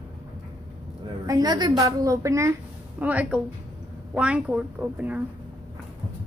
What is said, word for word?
Another bottle opener, like a wine cork opener.